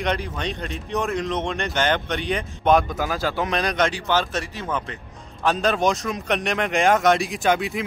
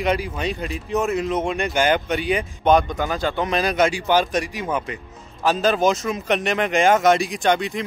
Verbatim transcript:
गाड़ी वहीं खड़ी थी और इन लोगों ने गायब करी है। बात बताना चाहता हूँ, मैंने गाड़ी पार्क करी थी वहाँ पे, अंदर वॉशरूम करने में गया, गाड़ी की चाबी थी